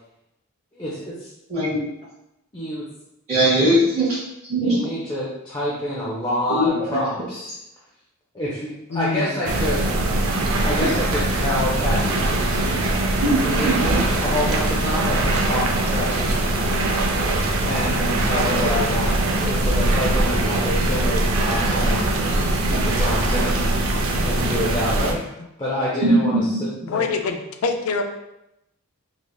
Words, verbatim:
It's it's you Yeah, you. you need to type in a lot of prompts. If you, I guess I could, I guess I could tell ChatGPT give me a whole bunch of knowledge off of it, and then tell it what I want. If it's like when you want to generate content, you could go on there and do it that way. But I didn't want to sit. Or you could take your